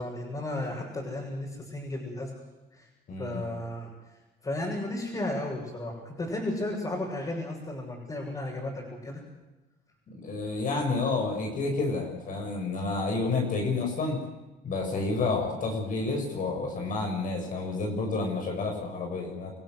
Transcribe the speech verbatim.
لان انا حتى الان لسه سنجل للاسف. ف امم فيعني ماليش فيها قوي بصراحه. انت تحب تشارك صحابك اغاني اصلا لما بتلاقي اغنيه عجبتك وكده؟ آه، يعني اه هي كده كده فاهم ان انا اي اغنيه بتعجبني اصلا بسيبها واحطها في بلاي ليست و- واسمعها للناس يعني، وبالذات برضه لما شغالها في العربيه.